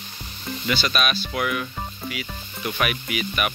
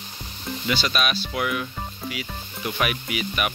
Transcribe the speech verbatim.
Dun sa taas four feet to five feet, tapos